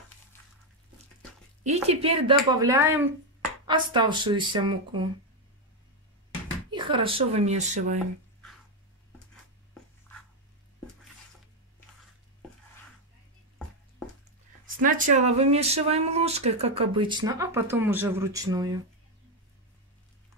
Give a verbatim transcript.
И теперь добавляем оставшуюся муку. И хорошо вымешиваем. Сначала вымешиваем ложкой, как обычно, а потом уже вручную.